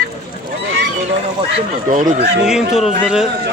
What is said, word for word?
Doğrudur. Bu Hint horozları